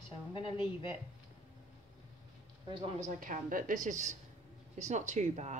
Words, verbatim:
So I'm going to leave it for as long as I can, but this is, it's not too bad.